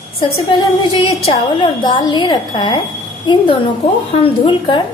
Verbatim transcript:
सबसे पहले हमने जो ये चावल और दाल ले रखा है, इन दोनों को हम धुल कर